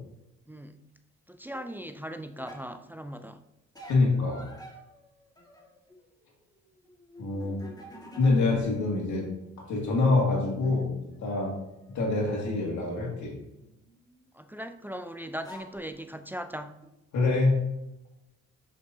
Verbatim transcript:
음, 또 취향이 다르니까 다 사람마다. 그니까. 어, 근데 내가 지금 이제 갑자기 전화가 와가지고 이따 이따 내가 다시 연락을 할게. 아, 그래? 그럼 우리 나중에 또 얘기 같이 하자. 그래.